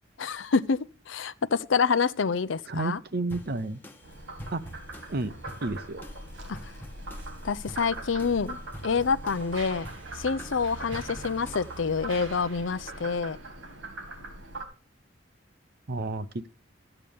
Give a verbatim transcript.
私から話してもいいです最か？近みたい。あ、うん、いいですよ。あ、私最近映画館で真相をお話ししますっていう映画を見まして、ああ、き、